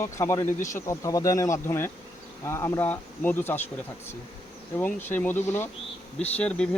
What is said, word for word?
খামারের নিজস্ব তত্ত্বাবধানের মাধ্যমে আমরা মধু চাষ করে থাকছি এবং সেই মধুগুলো বিশ্বের বিভিন্ন